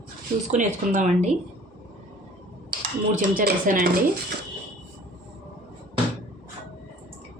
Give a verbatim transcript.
చూసుకొని వేసుకుందామండి. మూడు చెంచాలు వేసానండి.